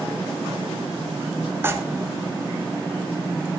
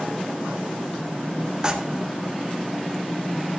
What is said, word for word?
(no speech)